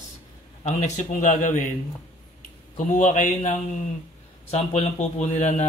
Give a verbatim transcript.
Ang next nyo pong gagawin, kumuha kayo ng sample ng pupo nila na